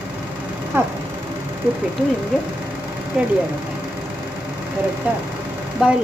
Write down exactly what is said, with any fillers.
ಹಾಕು. ಉಪ್ಪಿಟ್ಟು ನಿಮಗೆ ರೆಡಿ ಆಗುತ್ತೆ. ಕರೆಕ್ಟಾ? ಬಾಯಲ್ಲಿ